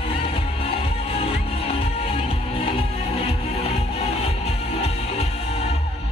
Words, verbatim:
(no speech)